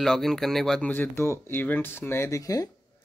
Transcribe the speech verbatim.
login करने के बाद मुझे दो इवेंट्स नए दिखे